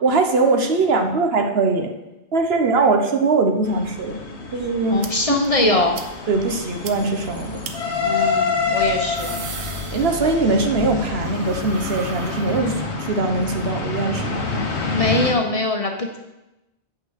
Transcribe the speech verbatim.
我还行，我吃一两个还可以，但是你让我吃多我就不想吃了，就是嗯，生的哟。对不习惯吃生的。嗯，我也是。哎，那所以你们是没有爬那个圣米线山，就是没有去到那个修道院是吗？没有没有来不及。